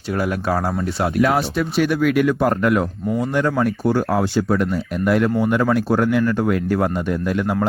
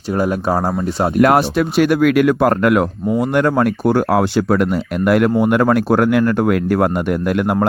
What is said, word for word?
കാഴ്ചകളെല്ലാം കാണാൻ വേണ്ടി സാധിക്കും. ലാസ്റ്റ് ടൈം ചെയ്ത വീഡിയോയിൽ പറഞ്ഞല്ലോ മൂന്നര മണിക്കൂർ ആവശ്യപ്പെടുന്നു. എന്തായാലും മൂന്നര മണിക്കൂർ തന്നെയാണ് വേണ്ടി വന്നത്. എന്തായാലും നമ്മൾ